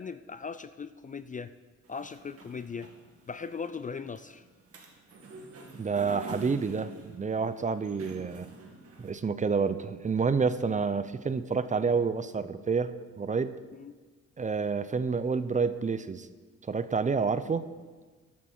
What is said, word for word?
أنا عاشق للكوميديا، عاشق للكوميديا، بحب برضو ابراهيم نصر. ده حبيبي، ده ليا واحد صاحبي آه، اسمه كده برضه. المهم يا اسطى، انا في فيلم اتفرجت عليه قوي واثر فيا قريب. مم. آه فيلم اول برايت بليسز، اتفرجت عليه او عارفه؟